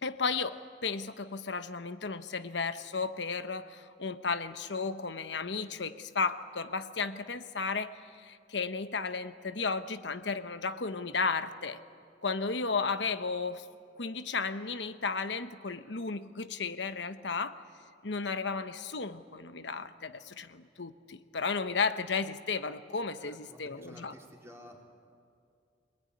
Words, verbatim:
E poi io penso che questo ragionamento non sia diverso per un talent show come Amici o X Factor. Basti anche pensare che nei talent di oggi tanti arrivano già coi nomi d'arte. Quando io avevo s quindici anni nei talent, quel l'unico che c'era in realtà, non arrivava nessuno coi nomi d'arte, adesso c'erano tutti, però i nomi d'arte già esistevano, come se Okay, okay, esistevano sono già. artisti già